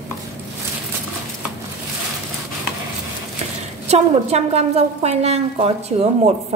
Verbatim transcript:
Trong một trăm gam rau khoai lang có chứa một